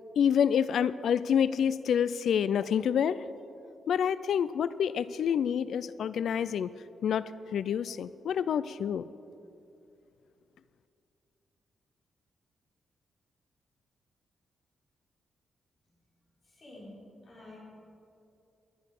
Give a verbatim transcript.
even if I'm ultimately still say nothing to wear. But I think what we actually need is organizing, not reducing. What about you? Same. I